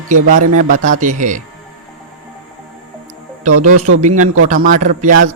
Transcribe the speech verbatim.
के बारे में बताते हैं। तो दोस्तों बैंगन को टमाटर, प्याज